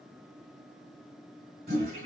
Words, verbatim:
(no speech)